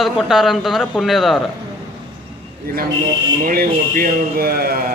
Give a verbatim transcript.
ಕೊಟ್ಟಾರ ಅಂತಂದ್ರೆ ಪುಣ್ಯದವ್ರ. ಈ ನಮ್ಮ ಮುನ್ನೋಳಿ ಒ ಪಿ ಅವ್ರದ